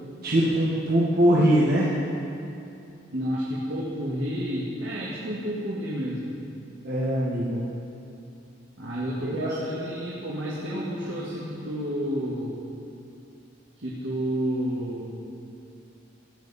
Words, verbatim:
Tipo um pupurri, né? Não, acho que pot-pourri. É, tipo pot-pourri mesmo. É, amigo. Ah, eu tô Eu acho. pensando em ir, pô, mas tem algum show assim que tu. Que tu.